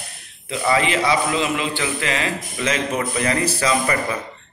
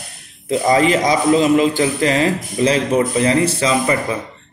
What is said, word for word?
तो आइए आप लोग हम लोग चलते हैं ब्लैक बोर्ड पर यानी श्यामपट्ट पर।